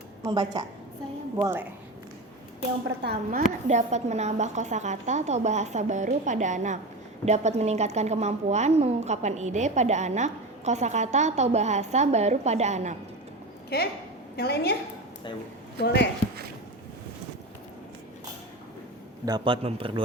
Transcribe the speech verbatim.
membaca? Saya boleh. Yang pertama, dapat menambah kosakata atau bahasa baru pada anak. Dapat meningkatkan kemampuan mengungkapkan ide pada anak, kosakata atau bahasa baru pada anak. Oke, yang lainnya? Saya boleh. Dapat memperluas